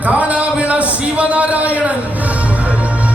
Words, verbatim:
കാനാവിള Sivanarayanan